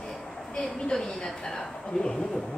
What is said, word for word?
で緑になったら OK。